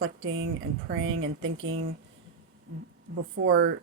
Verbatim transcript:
reflecting and praying and thinking before